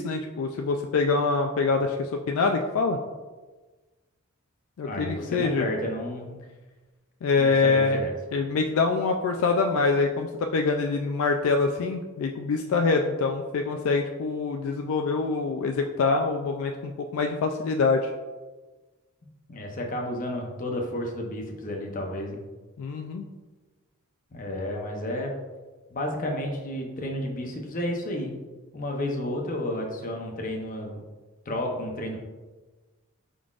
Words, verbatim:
né? Tipo, se você pegar uma pegada, acho que é supinada que fala, eu ah, acredito que seja. Não... É, ele meio que dá uma forçada a mais, aí como você tá pegando ele no martelo assim, meio que o bicho tá reto, então você consegue, tipo, desenvolver o, executar o movimento com um pouco mais de facilidade. É, você acaba usando toda a força do bíceps ali, talvez. Né? Uhum. É, mas é basicamente de treino de bíceps é isso aí. Uma vez ou outra eu adiciono um treino, troco um treino